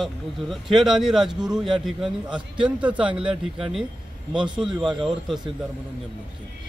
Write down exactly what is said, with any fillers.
खेड आणि राजगुरू या ठिकाणी अत्यंत चांगल्या ठिकाणी महसूल विभागावर तहसीलदार म्हणून नेमणूक केली।